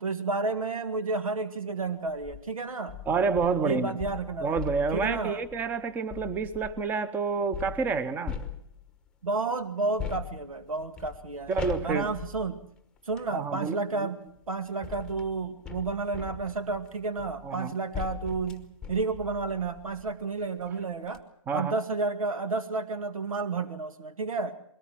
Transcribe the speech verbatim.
तो इस बारे में मुझे हर एक चीज की जानकारी है, ठीक है ना। अरे बहुत ये बढ़िया, बात याद रखना, बहुत बढ़िया। ठीक है मैं ना। ये कह रहा था कि मतलब बीस लाख मिला है तो काफी रहेगा ना। बहुत बहुत काफी है भाई, बहुत काफी है। चलो फिर। आराम से सुन सुन ना, हाँ हाँ पाँच बोलो लाख का बोलो। पाँच लाख का तू वो बना लेना अपना सेटअप, ठीक है ना। हाँ पाँच हाँ लाख का तू रिको को बनवा लेना, पाँच लाख तो नहीं लगेगा, अभी लगेगा। हाँ और हाँ दस हजार का दस लाख का ना तू माल भर देना उसमें, ठीक है।